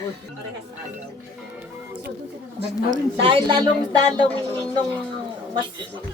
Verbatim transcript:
Dahil lalong-lalong nung mas